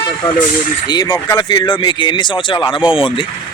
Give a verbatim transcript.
ఈ మొక్కల ఫీల్డ్ లో మీకు ఎన్ని సంవత్సరాల అనుభవం ఉంది?